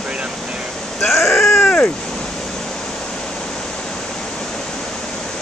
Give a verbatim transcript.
Right up there. Dang!